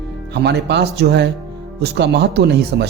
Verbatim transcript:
हमारे पास जो है उसका महत्व नहीं समझ